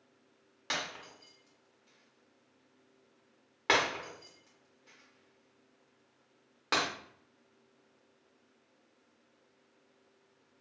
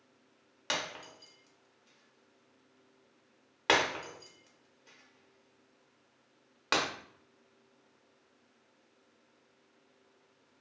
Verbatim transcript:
(no speech)